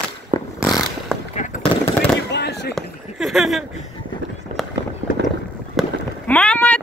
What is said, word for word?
Как вы заебаши! Мама!